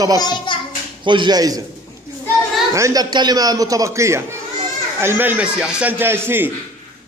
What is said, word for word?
تبقي خذ جائزة. عندك كلمة متبقية. الملمسي. أحسنت يا ياسين.